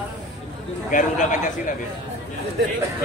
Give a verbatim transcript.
Garuda Pancasila, Beb.